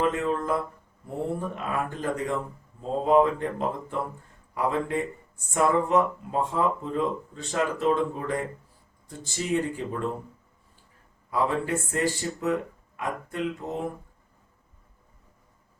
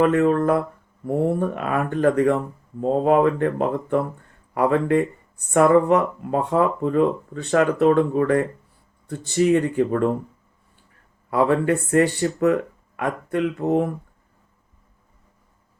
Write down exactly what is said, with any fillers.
പോലെയുള്ള മൂന്ന് ആണ്ടിലധികം മോവാബിന്റെ മഹത്വം അവന്റെ സർവ മഹാപുരോ പുരുഷാരത്തോടും കൂടെ തുച്ഛീകരിക്കപ്പെടും. അവന്റെ ശേഷിപ്പ് അത്യല്പവും